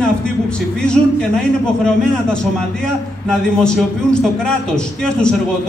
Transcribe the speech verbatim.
αυτοί που ψηφίζουν και να είναι υποχρεωμένα τα σωματεία να δημοσιοποιούν στο κράτος και στους εργοδότες